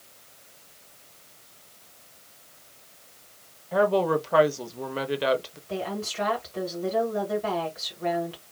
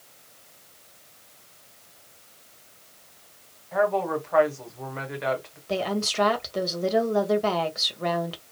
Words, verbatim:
Terrible reprisals were meted out to the... They unstrapped those little leather bags round